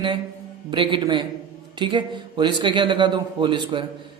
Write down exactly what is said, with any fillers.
Bracket में, ठीक है, और इसका क्या लगा दो होल स्क्वायर।